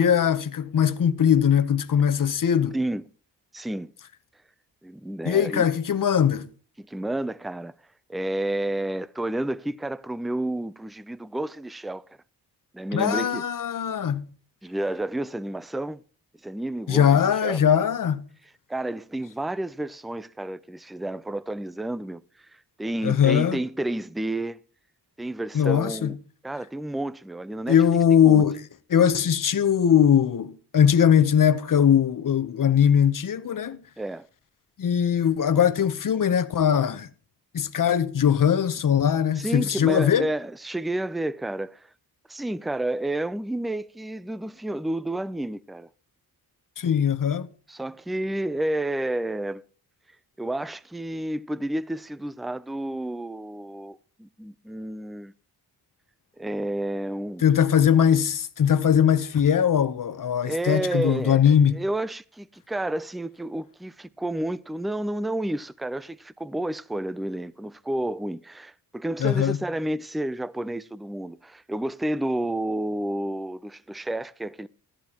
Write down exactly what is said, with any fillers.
dia fica mais comprido, né? Quando você começa cedo. Sim, sim. E aí, É, cara, o que que manda? que, que manda, cara? É, tô olhando aqui, cara, pro meu pro gibi do Ghost in the Shell, cara. Né, me lembrei que Ah, já, já viu essa animação? Esse anime, Ghost in the já, Shell? já. Cara, eles têm várias versões, cara, que eles fizeram, foram atualizando, meu. Tem, tem, Aham. tem três D, tem Nossa, versão. Cara, tem um monte, meu. Ali na Netflix tem um eu monte. eu assisti o antigamente na época o, o, o anime antigo, né? É. E o- agora tem um filme, né, com a Scarlett Johansson lá, né? Você Sim, que, chegou a mas, ver? é, cheguei a ver, cara. Sim, cara, é um remake do, do, filme, do, do anime, cara. Sim, aham. Só que é, eu acho que poderia ter sido usado um, é, um- Tentar fazer mais, tentar fazer mais fiel ao- ao- à estética do, do é, anime. eu acho que, que, cara, assim, o que, o que ficou muito. Não, não, não isso, cara. Eu achei que ficou boa a escolha do elenco, não ficou ruim. Porque não precisa Aham. necessariamente ser japonês todo mundo. Eu gostei do, do, do chefe, que é aquele.